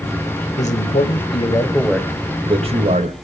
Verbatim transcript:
is important in the radical work which you are